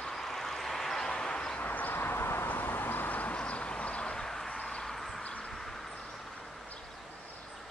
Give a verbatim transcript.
(no speech)